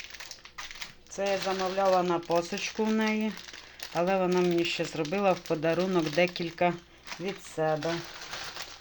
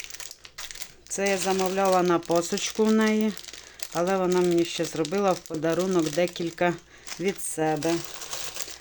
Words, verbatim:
Це я замовляла на посочку у неї, але вона мені ще зробила в подарунок декілька від себе.